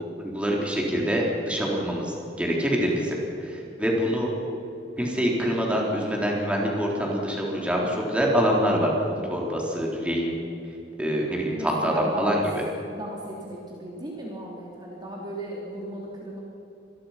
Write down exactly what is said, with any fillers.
Duyguları bir şekilde dışa vurmamız gerekebilir bizim ve bunu kimseyi kırmadan, üzmeden güvenli bir ortamda dışa vuracağımız çok güzel alanlar var. Torbası, rehin, eee, ne bileyim, tahta adam falan gibi. Dans etmek gibi değil mi muhabbet? Hani, daha böyle vurmalı, kırmalı